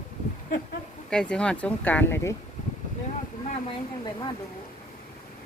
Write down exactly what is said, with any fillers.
ใกล้สิฮอดสงกรานต์เลยดิเดี๋ยวเฮาสิมาใหม่จังได๋มาดู